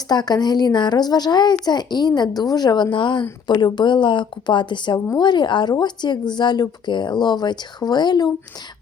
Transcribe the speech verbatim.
Так, Ангеліна розважається і не дуже вона полюбила купатися в морі, а Ростік залюбки ловить хвилю,